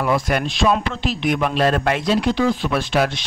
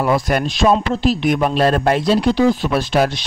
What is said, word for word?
ভালো আছেন। সম্প্রতি দুই বাংলার ভাইজান খ্যাত সুপারস্টার